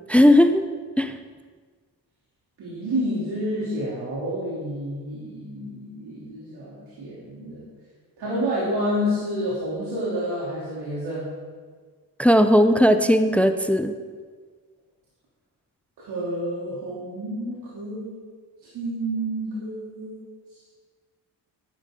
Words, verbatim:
比荔枝小，比荔枝小，甜的。它的外观是红色的还是什么颜色？可红可青可紫。可红可青可紫。